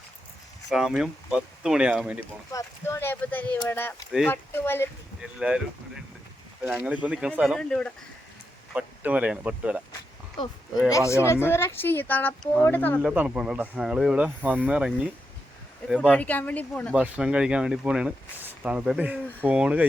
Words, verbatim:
സമയം പത്ത് മണിയാകാൻ വേണ്ടി പോകണം. എല്ലാരും ഇവിടെ ഉണ്ട്. ഞങ്ങളിപ്പോ നിൽക്കുന്ന സ്ഥലം പട്ടുമലയാണ്. പട്ടുമല നല്ല തണുപ്പാണ് കേട്ടോ. ഞങ്ങള് ഇവിടെ വന്ന് ഇറങ്ങി ഭക്ഷണം കഴിക്കാൻ വേണ്ടി പോണേണ്. തണുത്തായിട്ട് ഫോണ്